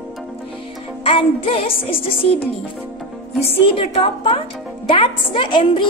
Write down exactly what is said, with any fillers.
And this is the seed leaf. You see the top part? That's the embryo.